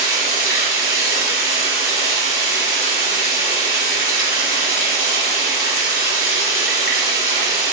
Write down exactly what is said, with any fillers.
(no speech)